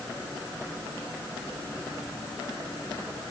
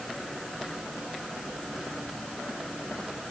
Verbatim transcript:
(no speech)